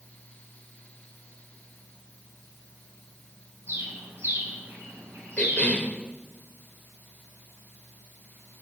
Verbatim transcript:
(no speech)